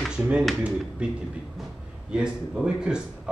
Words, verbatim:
će meni biti bitno, jeste da ovaj krst